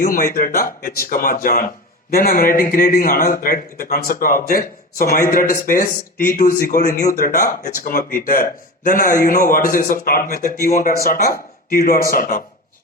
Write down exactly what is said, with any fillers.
new my thread h comma John. Then I'm writing creating another thread with the concept of object. So my thread space t two is equal to new thread h comma Peter. Then uh, you know what is the use of start method, t one dot start off, t two dot start off.